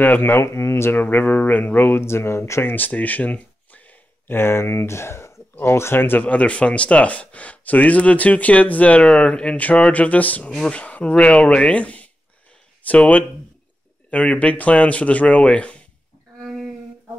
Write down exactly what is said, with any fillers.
We have mountains and a river and roads and a train station and all kinds of other fun stuff. So these are the two kids that are in charge of this r railway. So what are your big plans for this railway?